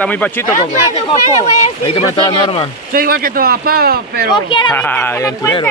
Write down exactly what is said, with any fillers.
Está muy pachito, Coco. Ahí te muestra la norma. Soy igual que tu papá, pero...